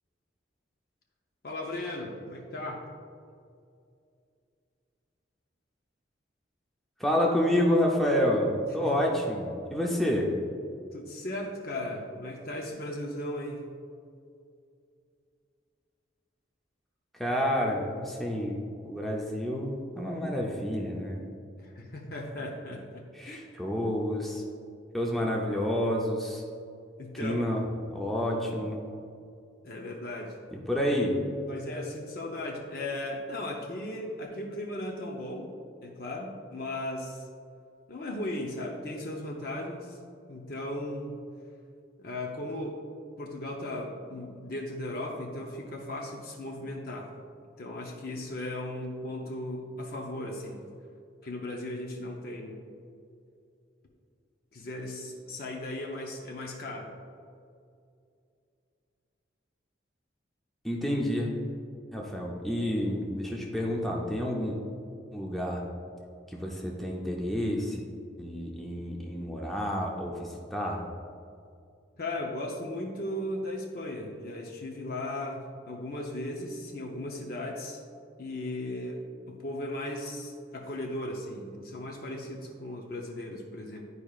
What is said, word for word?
Fala, Breno, como é que tá? Fala comigo, Rafael. Tô ótimo. E você? Tudo certo, cara? Como é que tá esse Brasilzão aí? Cara, assim, o Brasil é uma maravilha, né? Shows, shows maravilhosos, Então, clima ótimo. é verdade. E por aí? Pois é, sinto saudade. É, não, aqui, aqui o clima não é tão bom, é claro, mas não é ruim, sabe? Tem suas vantagens. Então, ah, como Portugal tá dentro da Europa, então fica fácil de se movimentar. Então, acho que isso é um ponto a favor, assim. Aqui no Brasil a gente não tem. Quiseres sair daí é mais, é mais caro. Entendi, Rafael. E deixa eu te perguntar, tem algum lugar que você tem interesse em, em em morar ou visitar? Cara, eu gosto muito da Espanha. Já estive lá algumas vezes, em algumas cidades, e o povo é mais acolhedor, assim. Eles são mais parecidos com os brasileiros, por exemplo.